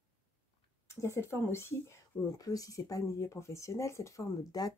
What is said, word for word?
Il y a cette forme aussi, où on peut, si ce n'est pas le milieu professionnel, cette forme d'acte